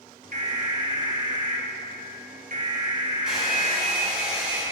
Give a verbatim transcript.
(no speech)